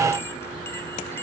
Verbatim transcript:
(no speech)